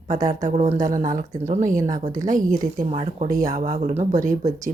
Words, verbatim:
ಪದಾರ್ಥಗಳು ಒಂದಲ್ಲ ನಾಲ್ಕು ತಿಂದ್ರೂ ಏನಾಗೋದಿಲ್ಲ. ಈ ರೀತಿ ಮಾಡಿಕೊಡಿ ಯಾವಾಗಲೂ. ಬರೀ ಬಜ್ಜಿ